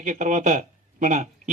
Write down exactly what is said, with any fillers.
తర్వాత మన